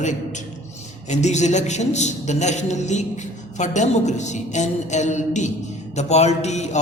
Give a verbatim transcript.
Correct. In these elections, the National League for Democracy, N L D, the party of